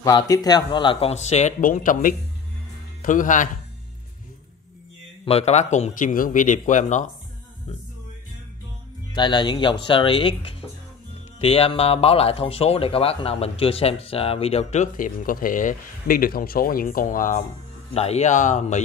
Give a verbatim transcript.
Và tiếp theo đó là con xê ét bốn trăm Mix thứ hai. Mời các bác cùng chiêm ngưỡng vĩ điệp của em nó. Đây là những dòng series X. Thì em báo lại thông số để các bác nào mình chưa xem video trước thì mình có thể biết được thông số những con đẩy Mỹ